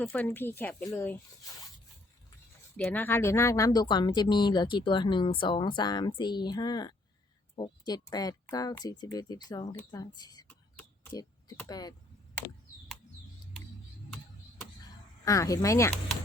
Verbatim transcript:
เฟิร์นพี่แคปไปเลยเดี๋ยวนะคะเดี๋ยวนาคน้ำดูก่อนมันจะมีเหลือกี่ตัวหนึ่งสองสามสี่ห้าหกเจ็ดแปดเก้าสิบสิบเอ็ดสิบสองสิบสามสิบเจ็ดสิบแปดอ่าเห็นไหมเนี่ย